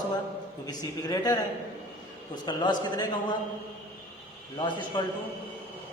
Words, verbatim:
हुआ क्योंकि C P greater है, तो उसका लॉस कितने का हुआ, लॉस इक्वल टू